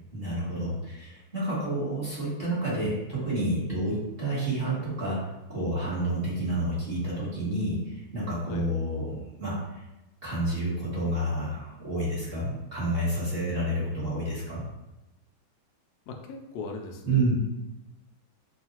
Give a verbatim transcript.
なるほど。なんかこう、そういった中で、特にどういった批判とか、こう反論的なのを聞いた時に、なんかはい。こう、ま、感じることが多いですか？考えさせられることが多いですか？ま、結構あれですね。うん。